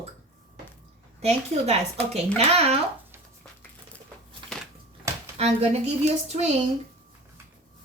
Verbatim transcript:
Thank you, guys. Okay, now I'm going to give you a string